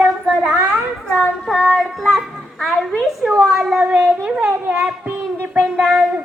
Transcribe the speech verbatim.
Shankar, I am from third class. I wish you all a very very happy Independence